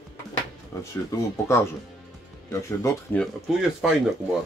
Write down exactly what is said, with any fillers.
Znaczy, tu pokażę. Jak się dotknie, a tu jest fajny akumulator.